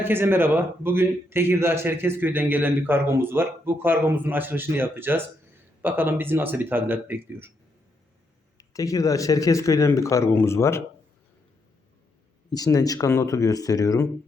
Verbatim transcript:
Herkese merhaba. Bugün Tekirdağ Çerkezköy'den gelen bir kargomuz var. Bu kargomuzun açılışını yapacağız. Bakalım bizi nasıl bir tadilat bekliyor. Tekirdağ Çerkezköy'den bir kargomuz var. İçinden çıkan notu gösteriyorum.